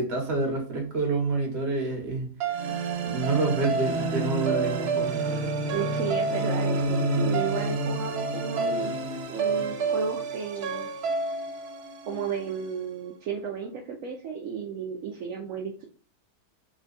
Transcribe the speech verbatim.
taza de refresco de los monitores eh, no los ves de, de nuevo de la misma forma. Sí, es verdad. Igual jugaba juegos que como de ciento veinte F P S y, y serían muy distintos.